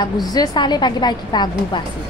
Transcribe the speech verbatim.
Agus deux salé pas qui pas qui pas goût passer.